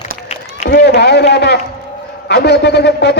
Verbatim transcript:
প্রিয় ভাইরা, আমি আপনাদেরকে